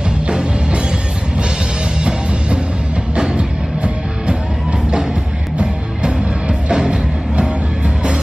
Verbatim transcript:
(no speech)